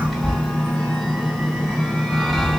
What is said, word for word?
(no speech)